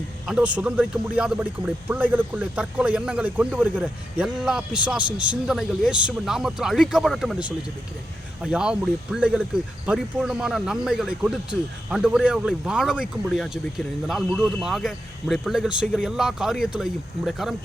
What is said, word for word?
ஆண்டவர் சுதந்திரிக்க முடியாதபடிக்கு உம்முடைய பிள்ளைகளுக்குள்ளே தற்கொலை எண்ணங்களை கொண்டு வருகிற எல்லா பிசாசின் சிந்தனைகள் இயேசுவின் நாமத்தில் அழிக்கப்படட்டும் என்று சொல்லி ஜெபிக்கிறேன். ஐயா, உம்முடைய பிள்ளைகளுக்கு பரிபூர்ணமான நன்மைகளை கொடுத்து ஆண்டவரே அவர்களை வாழ வைக்கும்படியாக ஜெபிக்கிறேன். இந்த நாள் முழுவதுமாக உம்முடைய பிள்ளைகள் செய்கிற எல்லா காரியத்திலையும் உம்முடைய கரம்